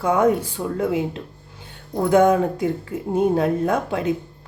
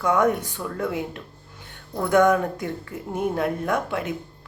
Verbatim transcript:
காதில் சொல்ல வேண்டும். உதாரணத்திற்கு, நீ நல்லா படி